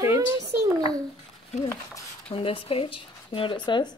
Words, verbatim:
page? I want to see me. Yeah. On this page, you know what it says?